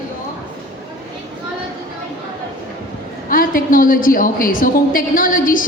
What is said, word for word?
Ah, technology. Okay. So kung technology